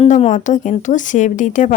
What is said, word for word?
মতো কিন্তু শেপ দিতে পারি।